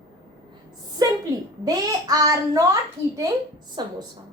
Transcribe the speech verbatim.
Simply, they are not eating samosa.